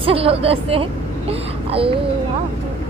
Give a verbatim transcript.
लोग से अल्लाह